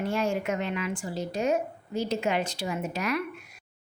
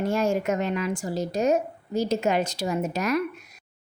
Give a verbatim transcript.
தனியாக இருக்க வேணான்னு சொல்லிட்டு வீட்டுக்கு அழைச்சிட்டு வந்துட்டேன்.